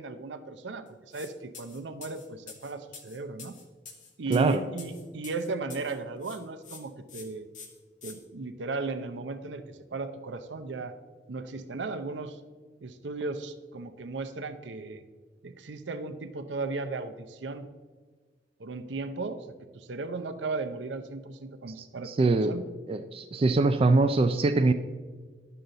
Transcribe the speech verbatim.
alguna persona, porque sabes que cuando uno muere, pues se apaga su cerebro, ¿no? Y, claro. y, y es de manera gradual, no es como que te, te, literal, en el momento en el que se para tu corazón ya no existe nada. Algunos estudios como que muestran que existe algún tipo todavía de audición por un tiempo, o sea que tu cerebro no acaba de morir al cien por ciento cuando se para tu sí, corazón. Eh, sí, son los famosos siete minutos.